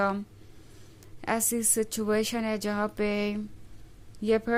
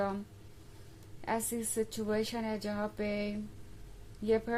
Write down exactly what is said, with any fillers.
ऐसी सिचुएशन है जहाँ पे ये